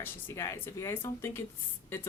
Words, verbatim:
precious, you guys. If you guys don't think it's it's